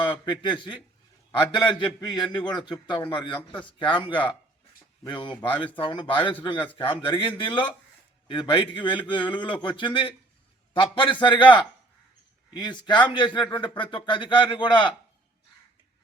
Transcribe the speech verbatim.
పెట్టేసి అద్దెలని చెప్పి ఇవన్నీ కూడా చెప్తా ఉన్నారు. ఇదంతా స్కామ్గా మేము భావిస్తా ఉన్నాం. భావించడం కాదు, స్కామ్ జరిగింది. దీనిలో ఇది బయటికి వెలుగు వెలుగులోకి వచ్చింది. తప్పనిసరిగా ఈ స్కామ్ చేసినటువంటి ప్రతి ఒక్క అధికారిని కూడా